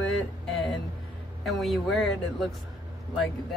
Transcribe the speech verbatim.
it, and and when you wear it, it looks like that.